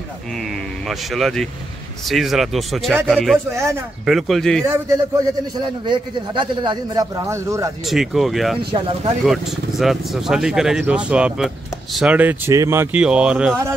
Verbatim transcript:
माशाल्लाह जी सी जरा दो सौ चेक कर ले। बिल्कुल जी मेरा भी दिल खुश है, इंशाल्लाह देख के साडा दिल राजी, मेरा पुराना जरूर राजी ठीक हो गया इंशाल्लाह। गुड, जरा तसल्ली करें जी दोस्तों आप, साढ़े छह माह की और